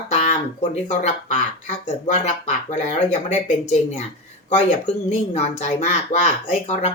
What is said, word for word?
ตามคนที่เขารับปากถ้าเกิดว่ารับปากไว้แล้วแล้วยังไม่ได้เป็นจริงเนี่ยก็อย่าเพิ่งนิ่งนอนใจมากว่าเอ้ยเขารับ